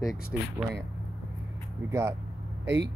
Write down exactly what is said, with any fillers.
big steep ramp. We got eight